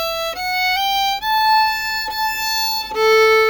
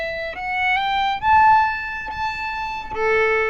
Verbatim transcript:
(no speech)